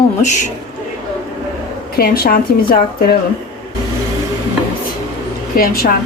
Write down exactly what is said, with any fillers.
olmuş. Krem şantimizi aktaralım. Evet. Krem şanti